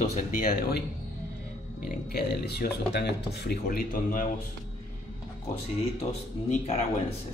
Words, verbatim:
El día de hoy, miren qué deliciosos están estos frijolitos nuevos cociditos nicaragüenses.